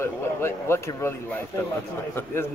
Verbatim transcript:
What, what, what can really light them up?